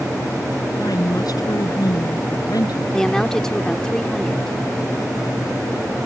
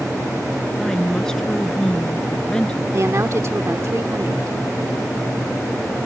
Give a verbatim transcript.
I must go home. Rent. They amounted to about three hundred.